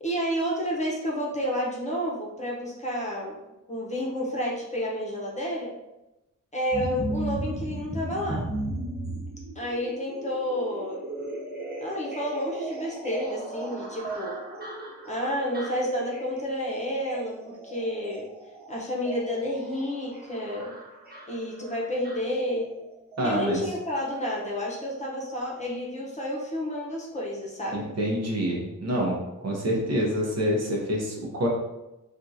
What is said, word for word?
E aí outra vez que eu voltei lá de novo para buscar um vim com frete pegar minha geladeira, é, o novo inquilino estava lá. Aí ele tentou. Ah, ele falou um monte de besteira, assim, de tipo, ah, não faz nada contra ela, porque a família dela é rica e tu vai perder. E eu Ah, nem tinha mas falado nada, eu acho que eu tava só. Ele viu só eu filmando as coisas, sabe? entendi. Não, com certeza você você fez o correto.